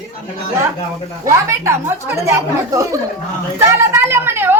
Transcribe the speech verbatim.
वा बेटा मोज कर द्या चला झाले म्हणे हो